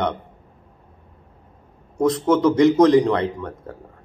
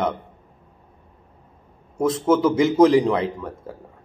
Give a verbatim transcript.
अब उसको तो बिल्कुल इनवाइट मत करना।